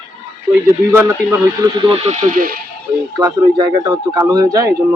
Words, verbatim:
তো এই যে দুইবার না তিনবার হয়েছিল শুধুমাত্র হচ্ছে যে ওই ক্লাসের ওই জায়গাটা হচ্ছে কালো হয়ে যায়, এই জন্য